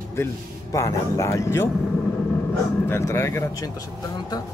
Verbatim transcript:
del pane all'aglio nel Traeger a centosettanta,